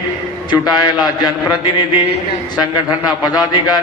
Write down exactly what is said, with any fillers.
ચૂંટાયેલા જનપ્રતિનિધિ, સંગઠનના પદાધિકારી